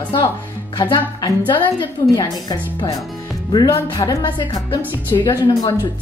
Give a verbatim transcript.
그래서 가장 안전한 제품이 아닐까 싶어요. 물론 다른 맛을 가끔씩 즐겨주는 건 좋지만